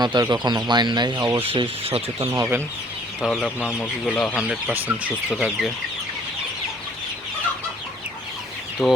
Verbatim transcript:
তার কখনো মাইন্ড নাই, অবশ্যই সচেতন হবেন, তাহলে আপনার মুরগিগুলো হান্ড্রেড পার্সেন্ট সুস্থ থাকবে।